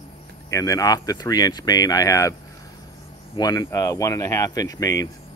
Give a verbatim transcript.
And then off the three inch main, I have one, uh, one and a half inch mains